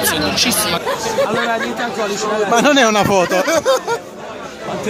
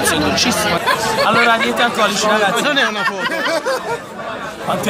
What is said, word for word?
Dolcissima. Allora niente alcolici, ragazzi. Ma non è una foto.